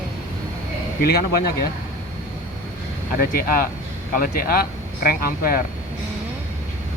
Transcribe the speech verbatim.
Pilihannya banyak ya. Ada C A. Kalau C A crank ampere.